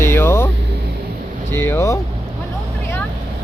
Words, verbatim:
Cheo? Cheo?